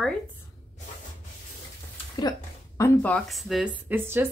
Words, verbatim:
cards. I'm gonna unbox this. It's just